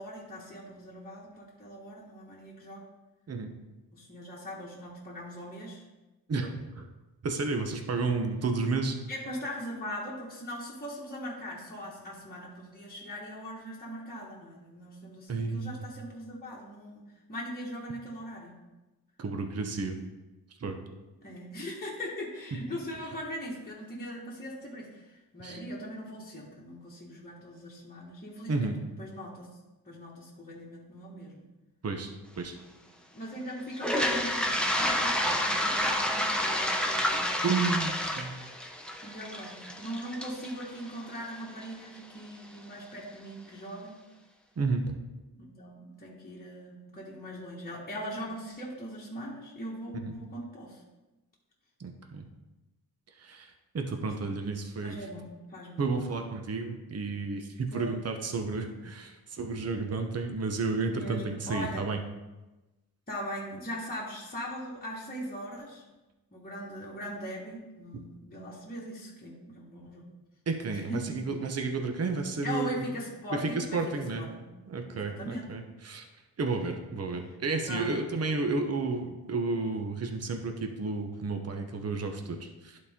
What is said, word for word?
hora e está sempre reservado para aquela hora, não há mais ninguém que jogue. Uhum. O senhor já sabe, hoje nós pagamos ao mês. A sério, vocês pagam todos os meses? É para estar reservado, porque senão, se fôssemos a marcar só à, à semana, poderia chegar e a hora já está marcada, não é? Nós temos assim, aquilo já está sempre reservado, não, mais ninguém joga naquele horário. Que burocracia. É. Não sei eu que organizo, porque eu não tinha paciência de saber isso. Mas eu também não vou sempre, não consigo jogar todas as semanas. E infelizmente, uhum. depois nota-se depois nota-se que o rendimento não é o mesmo. Pois, pois. Mas ainda me fica. Não, não consigo aqui encontrar uma rapariga aqui mais perto de mim que joga. Uhum. Então tenho que ir uh, um bocadinho mais longe. Ela, ela joga sempre todas as semanas, eu vou, uhum. vou quando posso. Ok. Então pronto, olha, nisso foi, é bom, foi bom falar contigo e, e perguntar-te sobre, sobre o jogo de ontem, mas eu entretanto tenho que sair, está bem? Está bem, já sabes, sábado às seis horas, o grande, o grande derby, vê lá se vês isso que é um bom jogo. É quem? Vai ser, vai ser aqui contra quem? Vai ser é o Benfica Sporting. Benfica Sporting, não é? Ok, ok. Eu vou ver, vou ver. É assim, eu, eu também, eu, eu, eu, eu risco-me sempre aqui pelo, pelo meu pai, que ele vê os jogos todos.